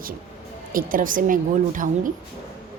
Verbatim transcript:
एक तरफ से मैं गोल उठाऊंगी